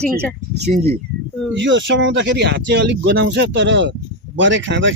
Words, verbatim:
सिङ्गी यो समाउँदाखेरि हात चाहिँ अलिक गनाउँछ तर बरे खाँदा